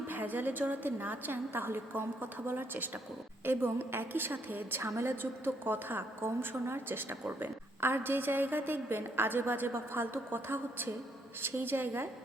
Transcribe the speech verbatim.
ভেজালে জড়াতে না চান তাহলে কম কথা বলার চেষ্টা করুন এবং একই সাথে ঝামেলাযুক্ত কথা কম শোনার চেষ্টা করবেন। আর যে জায়গায় দেখবেন আজে বাজে বা ফালতু কথা হচ্ছে সেই জায়গায়